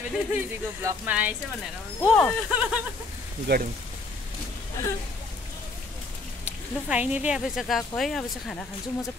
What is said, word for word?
पनि दिदीको ब्लगमा आएछ भनेर ओ गाडीमा लु फाइनली अब चाहिँ गएको है अब चाहिँ खाना खान्छु म चाहिँ